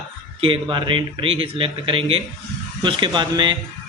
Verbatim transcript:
कि एक बार rent free ही select करेंगे। उसके बाद में